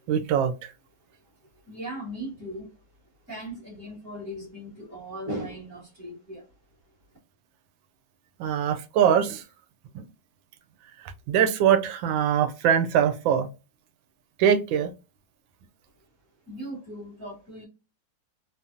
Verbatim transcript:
we talked. Yeah, me too. Thanks again for listening to all my nostalgia. Uh, of course, that's what uh, friends are for. Take care. You too. Talk to you.